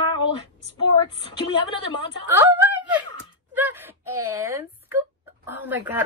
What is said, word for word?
Ow, sports. Can we have another montage? Oh my god. The and scoop. Oh my god.